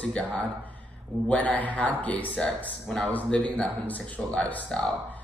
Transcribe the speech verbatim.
to God when I had gay sex, when I was living that homosexual lifestyle.